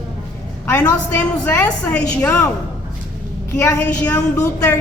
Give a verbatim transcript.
Aí nós temos essa região, que é a região do